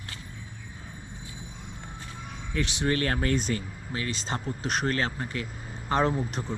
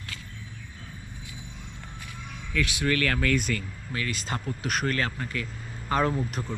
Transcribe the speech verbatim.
It's really amazing. মেয়ের স্থাপত্য শৈলী আপনাকে আরও মুগ্ধ করবে।